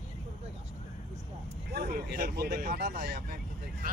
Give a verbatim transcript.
এটার মধ্যে কাটা নাই, আপনি একটু দেখেন।